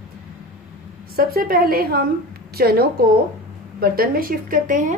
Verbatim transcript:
सबसे पहले हम चनों को बर्तन में शिफ्ट करते हैं।